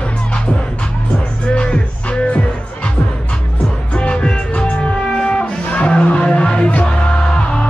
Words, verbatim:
(no speech)